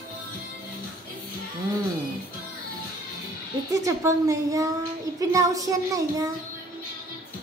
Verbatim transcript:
Hmm. Itu Jepang na ya. Ipinausyan na ya.